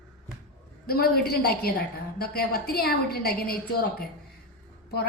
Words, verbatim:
ഇത് നമ്മൾ വീട്ടിലുണ്ടാക്കിയതാട്ടോ. ഇതൊക്കെ പത്തിരി ഞാൻ വീട്ടിലുണ്ടാക്കിയ നെയ്ച്ചോറൊക്കെ.